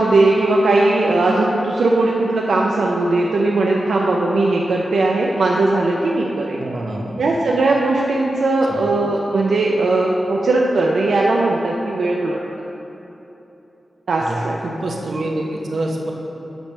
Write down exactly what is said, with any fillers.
दे किंवा काही अजून दुसरं कोणी कुठलं काम सांगू दे, तर मी म्हणेन थांब बाबा मी हे करते आहे, माझं झालं की मी करेन. या सगळ्या गोष्टींचं अ, म्हणजे अ, उच्चारण करणं याला म्हणतात की वेळ ब्लॉक करणं. टास्कसाठी. खूपच तुम्ही